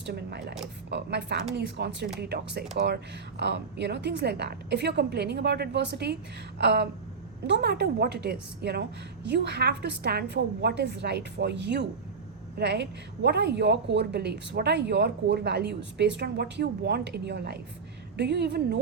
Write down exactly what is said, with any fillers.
in my life, or my family is constantly toxic, or um, you know, things like that. If you're complaining about adversity, um, no matter what it is, you know, you have to stand for what is right for you, right? What are your core beliefs? What are your core values based on what you want in your life? Do you even know